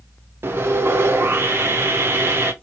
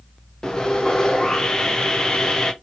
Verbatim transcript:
(no speech)